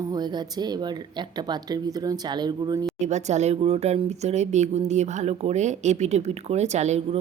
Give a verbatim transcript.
হয়ে গেছে। এবার একটা পাত্রের ভিতরে আমি চালের গুঁড়ো নিয়ে এবার চালের গুঁড়োটার ভিতরে বেগুন দিয়ে ভালো করে এপিট ওপিট করে চালের গুঁড়ো